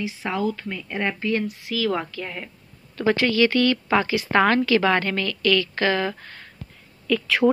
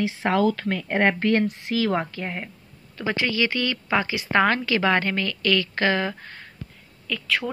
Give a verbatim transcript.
South में Arabian सी वाक़या है। तो बच्चों ये थी पाकिस्तान के बारे में एक एक छोटी